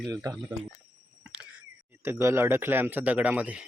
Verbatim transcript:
इथं गल अडकलाय आमच्या दगडामध्ये.